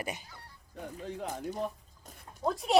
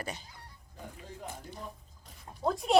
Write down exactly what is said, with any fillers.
네. 야, 너 이거 아니고? 오치게.